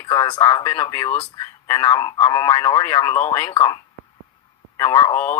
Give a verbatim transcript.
because I've been abused and I'm I'm a minority. I'm low income, and we're always